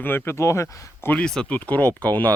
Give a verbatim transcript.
підлоги. Куліса тут коробка у нас